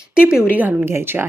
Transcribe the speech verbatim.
ती प्युरी घालून घ्यायची आहे.